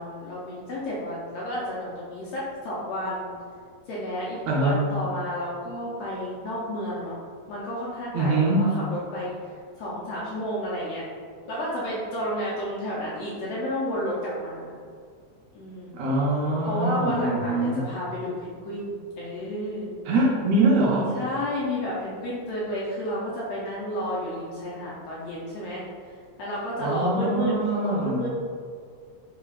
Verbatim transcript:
เรามีตั้งเจ็ดวันแล้วก็อาจจะอยู่ตรงนี้สักสองวันเสร็จแล้วอีกอ่าฮะวันต่อมาเราก็ไปนอกเมืองเนาะมันก็ค่อนข้างไกลอือหือเราขับรถไปสองสามชั่วโมงอะไรเงี้ยแล้วก็จะไปจองโรงแรมตรงแถวนั้นอีกจะได้ไม่ต้องวนรถกลับมาอืมอ๋อเพราะว่าวันหลังๆเดี๋ยวจะพาไปดูเพนกวินเออฮะมีด้วยเหรอใช่มีแบบเพนกวินตัวเล็กคือเราก็จะไปนั่งรออยู่ริมชายหาดตอนเย็นใช่ไหมแล้วเราก็จะอ๋อรอมืดๆพอตกมืด